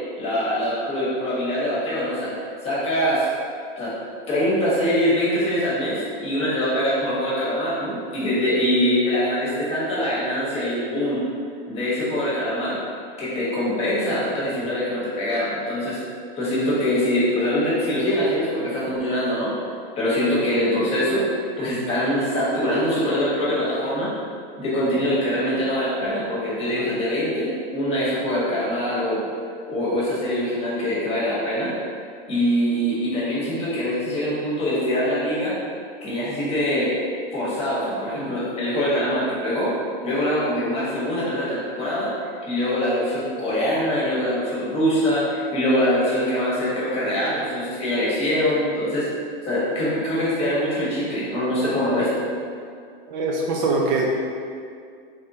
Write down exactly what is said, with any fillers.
la, la probabilidad de bateo, ¿no? O sea, sacas, o sea, treinta series, veinte series al mes y una te va a pegar como juego de calamar, ¿no? Y, de, de, y la, es, es tanta la ganancia y el boom de ese juego de calamar que te compensa a otras diecinueve que no te pegaron. Entonces, pues siento que si, pues realmente si lo siguen haciendo es porque está funcionando, ¿no? Pero siento que en el proceso, pues están saturando su propia plataforma de contenido que realmente no vale la pena, porque te digo, de veinte, una es un juego de calamar o, o, o esa serie original que, que vale la pena. Y, y también siento que a veces llega un punto de estirar la liga que ya se siente forzado. O sea, por ejemplo, el juego de calamar que pegó, luego la confirmar segunda, tercera temporada, y luego la versión coreana, y luego la versión rusa, y luego la versión que va a ser, creo que real, entonces que ya la hicieron. Entonces, o sea, creo, creo que estirar mucho el chicle, no, no sé cómo lo ves. Es justo lo que